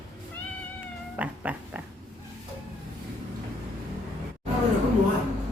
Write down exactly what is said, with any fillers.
ไปไปไป